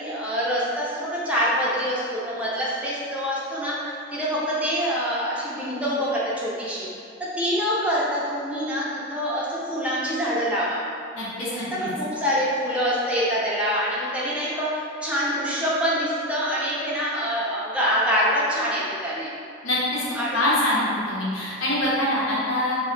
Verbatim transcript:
अ, रस्ता असतो बघा चार पदरी असतो. तर मधला स्पेस जो असतो ना, तिथे फक्त ते अ, अशी भिंत उभं करतात छोटीशी. तर ती न करता तुम्ही ना तिथं असं फुलांची झाडं लावा. नक्कीच, असतं का नक्कीच. खूप सारे फुलं असतं येतात त्याला आणि मग त्याने ना एक छान दृश्य पण दिसतं आणि एक आहे ना अ, अ, गा गारवा छान येतो त्याने. नक्कीच, खूप आणि छान सांगितलं तुम्ही. आणि बघा ना, आता